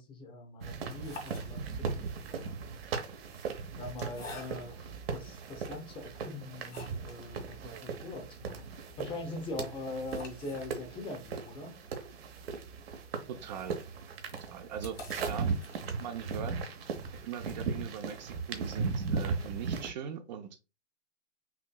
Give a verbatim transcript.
ich äh, meiner Familie da mal äh, das, das Land zu erkunden und äh, Kultur. Wahrscheinlich sind Sie auch äh, sehr, sehr kreativ, oder? Total, total. Also klar, man hört immer wieder Dinge über Mexiko, die sind äh, nicht schön und